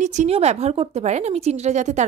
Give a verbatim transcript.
চিনিও ব্যবহার করতে পারেন, আমি চিনিটা যাতে তার